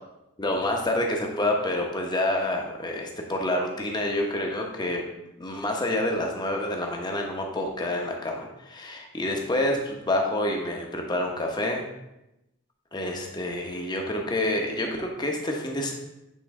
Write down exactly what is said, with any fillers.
lo más tarde que se pueda, pero pues ya, este, por la rutina, yo creo que más allá de las nueve de la mañana no me puedo quedar en la cama. Y después pues, bajo y me preparo un café. Este, y yo creo que, yo creo que este fin de